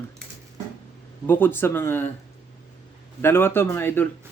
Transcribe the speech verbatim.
bukod sa mga dalawa to mga idol,